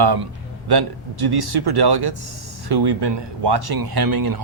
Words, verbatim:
Um, then, do these superdelegates who we've been watching hemming and